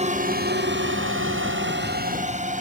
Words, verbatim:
(no speech)